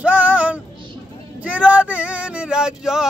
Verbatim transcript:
চিরদিন রাজ্য